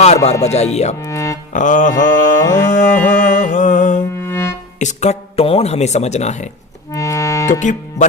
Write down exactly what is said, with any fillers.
बार बार बजाइए आप। आहा, आहा, आहा। इसका टोन हमें समझना है, क्योंकि